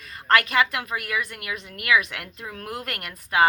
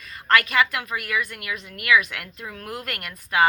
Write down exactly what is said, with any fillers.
I kept them for years and years and years, and through moving and stuff,